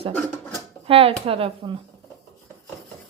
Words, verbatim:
Her tarafını.